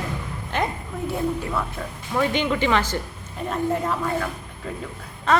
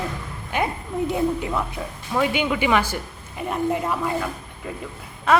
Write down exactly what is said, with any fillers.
ഏ മൊയ്തീൻകുട്ടി മാഷ് മൊയ്തീൻകുട്ടി മാഷ് നല്ല രാമായണം ചൊല്ലും. ആ